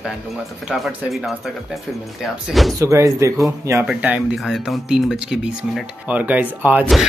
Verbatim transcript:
पहन लूंगा। तो फटाफट से अभी नाश्ता करते हैं, फिर मिलते हैं आपसे। सो गाइज देखो यहाँ पे टाइम दिखा देता हूँ, तीन बज के बीस मिनट। और गाइज आज